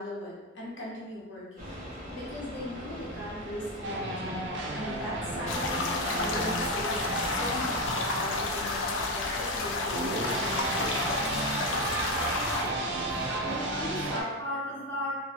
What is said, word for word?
and continue working because they know they can't risk anything. And that silence really says so much about the